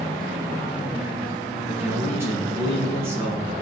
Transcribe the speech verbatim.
The Norwegian Audience Song